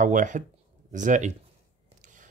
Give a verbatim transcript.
واحد زائد